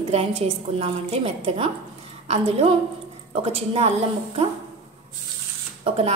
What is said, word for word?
Grind చేసుకుందామండి మెత్తగా. అందులో ఒక చిన్న అల్లం ముక్క, ఒక